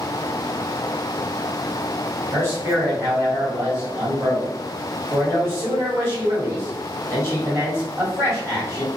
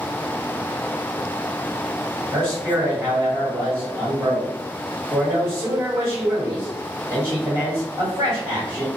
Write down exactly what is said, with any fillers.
Her spirit, however, was unbroken, for no sooner was she released than she commenced a fresh action